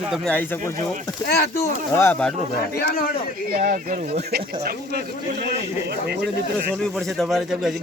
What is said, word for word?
તમે આવી શકો છો હા ભાડું ભાઈ કરું મિત્રો સોલવી પડશે તમારે.